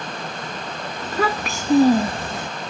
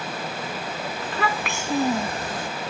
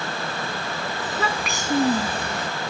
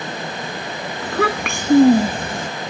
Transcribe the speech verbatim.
Happy